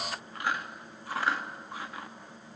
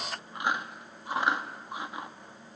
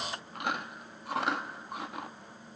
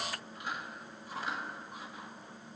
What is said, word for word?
(no speech)